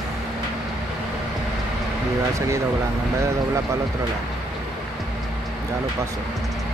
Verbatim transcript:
Y va a seguir doblando, en vez de doblar para el otro lado. Ya lo pasó.